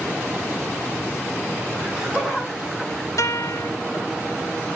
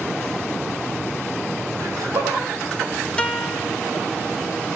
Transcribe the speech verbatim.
(no speech)